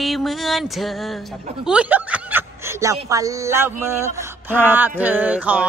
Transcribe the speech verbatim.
เหมือนเธออุ้ยแล้วฟันละเมอภาพเธอคอย